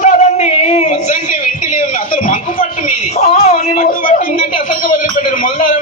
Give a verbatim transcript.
కాదండి అసలు మంకు పట్టు మీది పట్టు పట్టిందంటే అసలు వదిలిపెట్టారు మొదలు